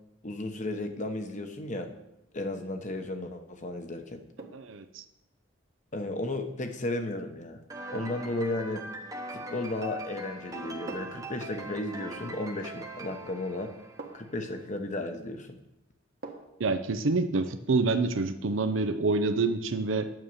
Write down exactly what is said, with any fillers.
uzun süre reklam izliyorsun ya, en azından televizyonda falan izlerken. Evet. Ee, onu pek sevemiyorum ya. Ondan dolayı yani futbol daha eğlenceli geliyor. Böyle kırk beş dakika izliyorsun, on beş dakika mola, kırk beş dakika bir daha izliyorsun. Ya kesinlikle futbolu ben de çocukluğumdan beri oynadığım için ve